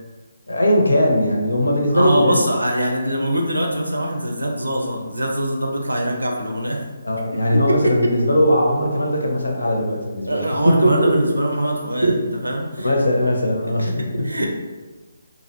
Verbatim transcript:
ايا كان يعني هما بالنسبه اه لي. بص يعني لما بقول دلوقتي مثلا واحد زي زياد زوزة، زياد زوزة ده بيطلع يرجع في الاغنيه. اه يعني هو مثلا بالنسبه له عمرو كمال ده كان مثلا اعلى دلوقتي بالنسبه له. عمر كمال ده بالنسبه له محمد فؤاد، انت فاهم. مثلا مثلا اه